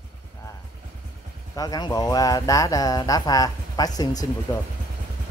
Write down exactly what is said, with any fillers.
À, có gắn bộ đá đá pha passing sinh vật được.